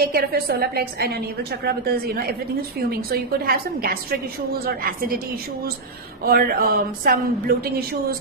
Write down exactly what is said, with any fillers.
take care of your solar plex and your navel chakra, because you know everything is fuming. So you could have some gastric issues or acidity issues or um, some bloating issues.